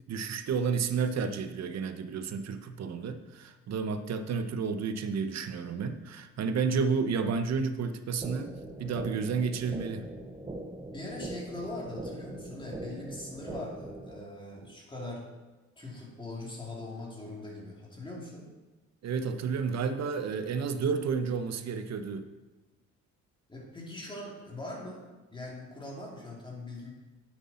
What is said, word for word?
düşüşte olan isimler tercih ediliyor genelde, biliyorsun, Türk futbolunda. Bu da maddiyattan ötürü olduğu için diye düşünüyorum ben. Hani bence bu yabancı oyuncu politikasını bir daha bir gözden geçirilmeli. Bir ara şey kuralı vardı, hatırlıyor musun? Yani belli bir sınır vardı. Ee, şu kadar Türk futbolcu sahada olmak zorunda gibi. Hatırlıyor musun? Evet, hatırlıyorum. Galiba e, en az dört oyuncu olması gerekiyordu. E, peki şu an var mı? Yani bu kural var mı şu an, tam bilgim?